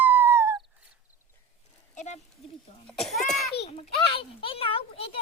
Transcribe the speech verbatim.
এবার দিবি তো আমাকে এই নাও এটা